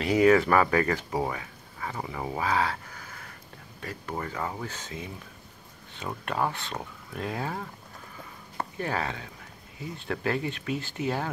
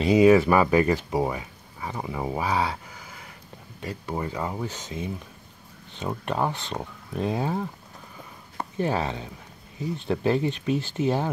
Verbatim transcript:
He is my biggest boy. I don't know why. The big boys always seem so docile. Yeah? Look at him. He's the biggest beastie out.